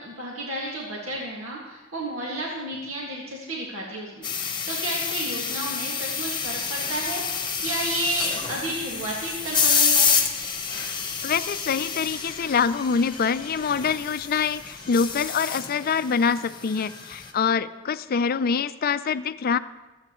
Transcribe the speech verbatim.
भागीदारी जो बजट है ना, वो मोहल्ला समितियां दिलचस्पी दिखाती है उसमें। तो क्या ऐसी योजनाओं में सचमुच फर्क पड़ता है या ये अभी शुरुआती स्तर पर ही है? वैसे सही तरीके से लागू होने पर ये मॉडल योजनाएं लोकल और असरदार बना सकती हैं और कुछ शहरों में इसका असर दिख रहा